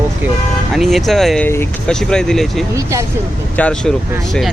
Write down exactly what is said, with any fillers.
Okay okay. आणि ह्याचं हे कशी प्राईस दिली याची? चारशे रुपये चारशे रुपये सेल.